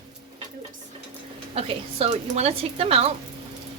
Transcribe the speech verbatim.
Oops. Okay, so you want to take them out.